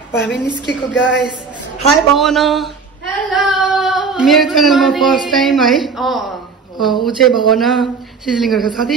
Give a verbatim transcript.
भाभी निस्केको guys. High भावना। Hello. मेरो च्यानलमा फर्स्ट टाइम है। अँ ऊ चाहिँ भावना सिजलिङको साथी।